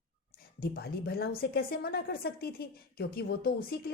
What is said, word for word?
दीपाली भला उसे कैसे मना कर सकती थी, क्योंकि वो तो उसी के